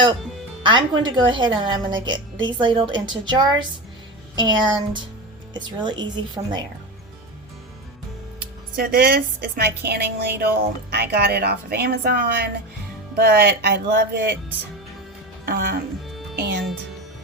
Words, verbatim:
So I'm going to go ahead and I'm going to get these ladled into jars, and it's really easy from there. So this is my canning ladle. I got it off of Amazon, but I love it, um, and